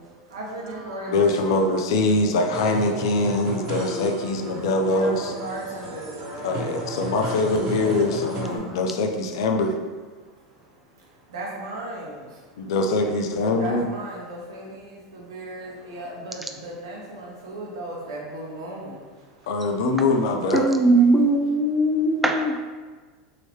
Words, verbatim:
Beers from overseas, like Heineken's, Dos Equis, Modelo's. Uh, yeah. So my favorite beer is um, Dos Equis Amber. That's mine. Dos Equis Amber? That's mine. Dos Equis, the beers, yeah. But the next one too, though, is that Blue Moon. Uh, Blue Moon, not bad.